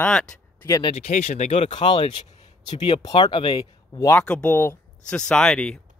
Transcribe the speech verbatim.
not to get an education. They go to college to be a part of a walkable society